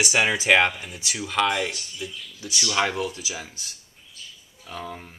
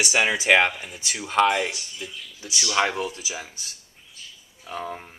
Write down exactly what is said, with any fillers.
the center tap and the two high the, the two high voltage ends. Um,